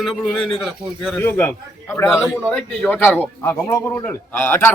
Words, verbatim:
નબળું નહીં નીકળે ફૂલ ઘેર આપણે આ નમૂનો રાખી દેજો અઢારસો હા ગમલો પર ઉડે હા અઢાર